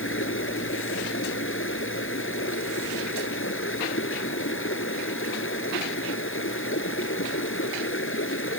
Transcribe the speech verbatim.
(no speech)